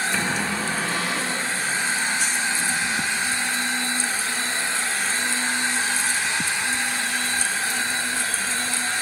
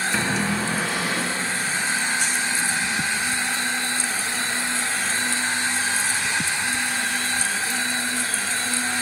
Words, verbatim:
(no speech)